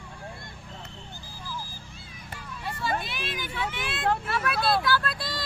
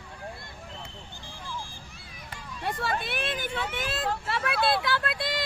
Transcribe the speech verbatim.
Nice one, T. Nice one, T. Cover, T. Cover, T.